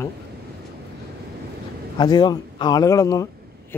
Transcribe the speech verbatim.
അധികം ആളുകളൊന്നും